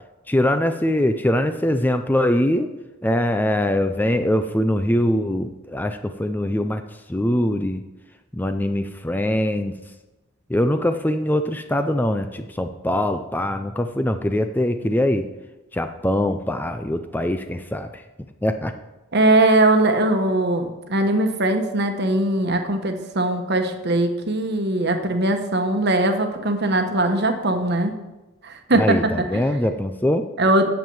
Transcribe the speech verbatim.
Tirando esse, tirando esse exemplo aí, é, é, vem, eu fui no Rio, acho que eu fui no Rio Matsuri, no Anime Friends. Eu nunca fui em outro estado não, né? Tipo São Paulo, pá, nunca fui não. Queria ter, queria ir. Japão, pá, e outro país, quem sabe? É, o, o Anime Friends, né, tem a competição cosplay que a premiação leva pro campeonato lá no Japão, né? Aí, tá vendo? Já pensou? É o